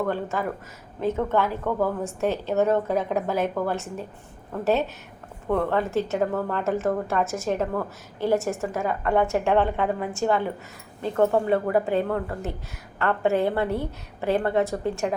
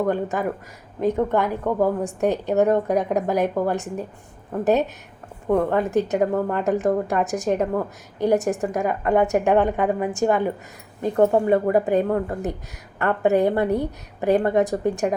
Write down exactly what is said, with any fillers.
గలుగుతారు. మీకు కానీ కోపం వస్తే ఎవరో ఒకరు అక్కడ బలైపోవాల్సిందే. అంటే వాళ్ళు తిట్టడము, మాటలతో టార్చర్ చేయడము ఇలా చేస్తుంటారా? అలా చెడ్డవాళ్ళు కాదు, మంచి వాళ్ళు. మీ కోపంలో కూడా ప్రేమ ఉంటుంది. ఆ ప్రేమని ప్రేమగా చూపించడం